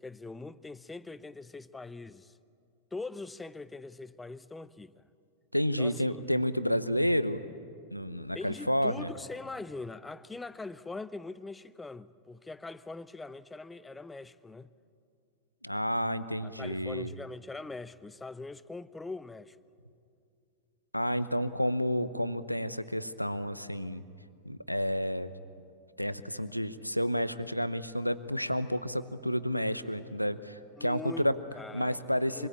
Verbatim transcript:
Quer dizer, o mundo tem cento e oitenta e seis países. Todos os cento e oitenta e seis países estão aqui, cara. Tem, então, assim, tem muito brasileiro? Tem de tudo que você imagina. Aqui na Califórnia tem muito mexicano, porque a Califórnia antigamente era, era México, né? Ah, entendi. A Califórnia antigamente era México. Os Estados Unidos comprou o México. Ah, então como, como tem essa questão, assim, é, tem essa questão de, de ser o México antigamente, então deve puxar um pouco essa cultura do México, né? Que é muito, cara. Mais